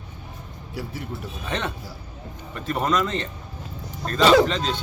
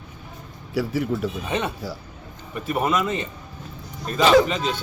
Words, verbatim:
दिल कुठं आहे ना, पण ती भावना नाही आहे. एकदा आपल्या देशात